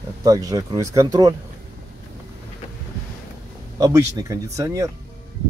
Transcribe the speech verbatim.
Также круиз-контроль. Обычный кондиционер.